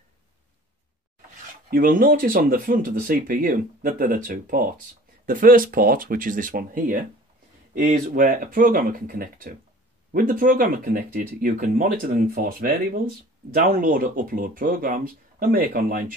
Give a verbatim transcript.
You will notice on the front of the C P U that there are two ports. The first port, which is this one here, is where a programmer can connect to. With the programmer connected, you can monitor and enforce variables, download or upload programs, and make online